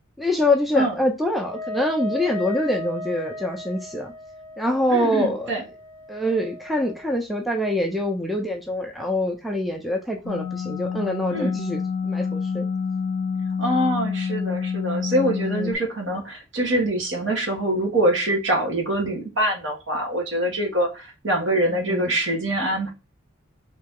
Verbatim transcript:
那时候就是、嗯、呃多少可能五点多六点钟就就要升旗了，然后、嗯、对呃看看的时候大概也就五六点钟，然后看了一眼觉得太困了不行，就摁了闹钟继续埋头睡。哦，是的，是的，所以我觉得就是可能就是旅行的时候，如果是找一个旅伴的话，我觉得这个两个人的这个时间安排